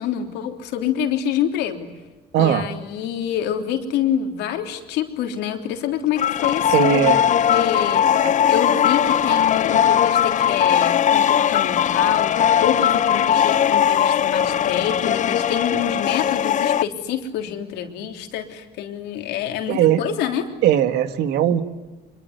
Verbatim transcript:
um pouco sobre entrevistas de emprego. E Ah, aí eu vi que tem vários tipos, né? Eu queria saber como é que foi a sua, porque eu vi que tem entrevista que é comportamental, outras entrevistas entrevistas mais técnicas, tem uns métodos específicos de entrevista, tem, é, é muita é, coisa, né? é, assim, é um.